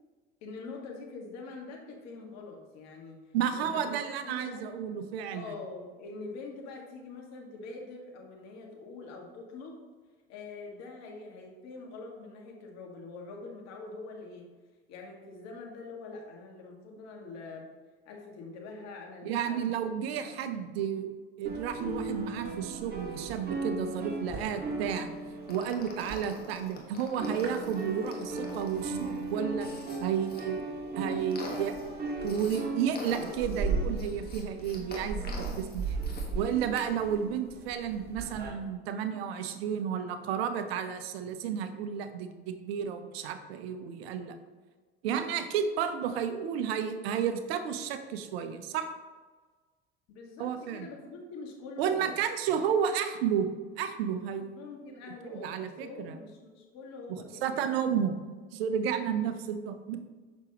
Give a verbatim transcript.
ان النقطه دي في الزمن ده بتتفهم غلط يعني. ما هو ده اللي انا عايزه اقوله فعلا. اه ان بنت بقى تيجي مثلا تبادر او ان هي تقول او تطلب، آه ده هي هيتفهم غلط من ناحيه الراجل. هو الراجل متعود هو اللي ايه يعني في الزمن ده اللي هو لا انا اللي المفروض انا اللي الفت انتباهها. انا يعني لو جه حد راح له واحد معاه في الشغل شاب كده ظريف لقاه بتاع وقال له تعالى تعمل، هو هياخد ويروح الثقه ويشوف ولا هي هي ويقلق كده يقول هي فيها ايه دي عايزه تحبسني؟ والا بقى لو البنت فعلا مثلا ثمانية وعشرين ولا قربت على الثلاثين هيقول لا دي, دي كبيره ومش عارفه ايه ويقلق. يعني اكيد برضه هيقول هي هيرتبوا الشك شويه صح؟ بالظبط. هو فعلا وان ما كانش هو اهله اهله هي ممكن اهله على فكره مش مش كله، وخاصه امه. شو رجعنا لنفس النقطه.